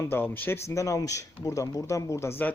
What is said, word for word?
da almış. Hepsinden almış. Buradan buradan buradan. Zaten